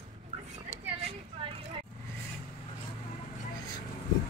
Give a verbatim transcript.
चल नहीं पा रही है।